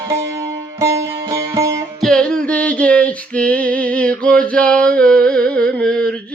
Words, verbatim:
Geldi geçti koca ömür.